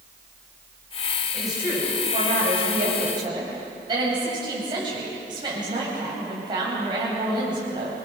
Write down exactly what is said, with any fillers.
It is true, or rather to re-echo each other, that in the sixteenth century, Smeton's nightcap had been found under Admiral Lynn's code.